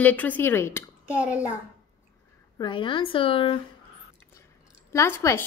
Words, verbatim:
Literacy rate? Kerala. Right answer. Last question.